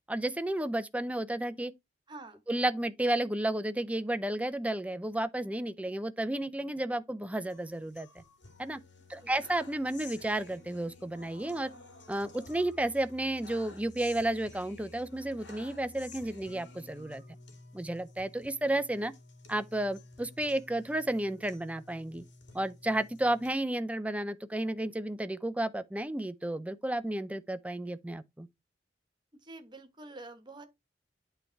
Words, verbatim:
और जैसे नहीं वो बचपन में होता था कि हाँ। गुल्लक मिट्टी वाले गुल्लक होते थे कि एक बार डल गए तो डल गए, वो वापस नहीं निकलेंगे, वो तभी निकलेंगे जब आपको बहुत ज़्यादा ज़रूरत है, है ना? तो ऐसा अपने मन में विचार करते हुए उसको बनाइए और अ, उतने ही पैसे अपने जो यूपीआई वाला जो अकाउंट होता है उसमें सिर्फ़ उतने ही पैसे रखें जितने की आपको ज़रूरत है, मुझे लगता है। तो इस तरह से ना आप उसपे एक थोड़ा-सा नियंत्रण बना पाएँगी और चाहती तो आप हैं ही नियंत्रण बनाना, तो कहीं न कहीं जब इन तरीकों को आप अपनाएँगी तो बिल्कुल आप नियंत्रित कर पाएँगी अपने आप को। जी, बिल्कुल अ, बहुत